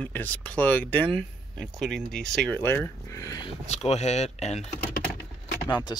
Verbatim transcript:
is plugged in, including the cigarette lighter. Let's go ahead and mount this